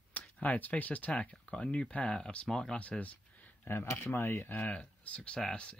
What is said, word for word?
Hi, it's Faceless Tech. I've got a new pair of smart glasses. Um, after my uh, success